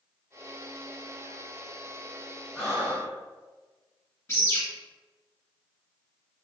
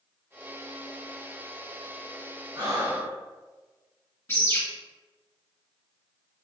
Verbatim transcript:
(no speech)